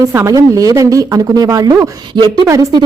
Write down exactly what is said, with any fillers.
సమయం లేదండి అనుకునే వాళ్ళు ఎట్టి పరిస్థితి